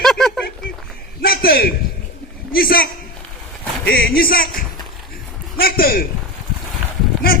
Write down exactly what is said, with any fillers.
Nakte. Nyisak. Eh, nyisak. Nakte. Nakte.